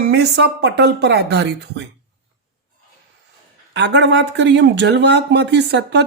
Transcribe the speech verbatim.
હંમેશા પટલ પર આધારિત હોય। આગળ વાત કરીએ એમ જલવાહકમાંથી સતત